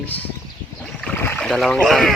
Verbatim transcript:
Dalawang tao.